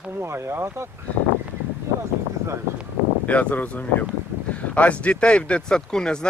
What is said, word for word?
Помагає, а так я звідти знаю. Я зрозумів. А з дітей в дитсадку не знаєте?